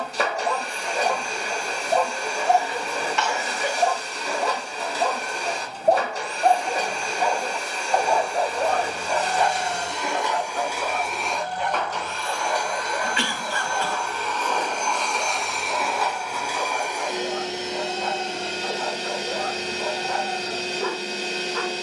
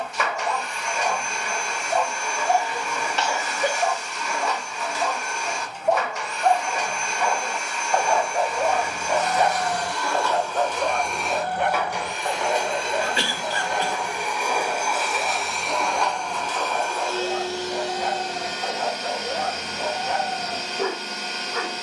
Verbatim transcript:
(no speech)